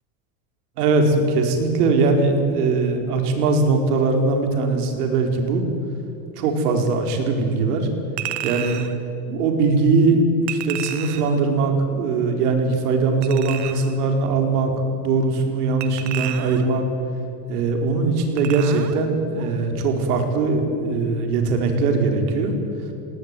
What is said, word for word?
Evet, kesinlikle yani e, açmaz noktalarından bir tanesi de belki bu. Çok fazla aşırı bilgi var. Yani o bilgiyi işte sınıflandırmak, e, yani faydamıza olan kısımlarını almak, doğrusunu yanlışından ayırmak, e, onun için de gerçekten e, çok farklı e, yetenekler gerekiyor.